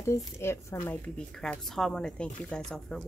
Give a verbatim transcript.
This is it for my B B crafts haul. I want to thank you guys all for watching.